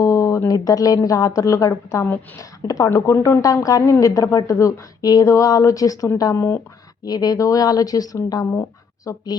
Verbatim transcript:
నిద్రలేని రాత్రులు గడుపుతాము. అంటే పండుకుంటుంటాం కానీ నిద్ర పట్టదు, ఏదో ఆలోచిస్తుంటాము ఏదేదో ఆలోచిస్తుంటాము సో ప్లీజ్